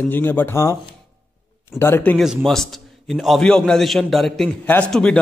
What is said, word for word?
challenging है, but हाँ, directing is must. In every organization, directing has to be done.